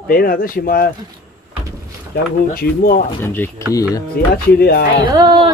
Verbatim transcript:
Bé nào tới xem mà, chẳng hú chín mua. Chẳng chỉ kia. Gì á chi đi à?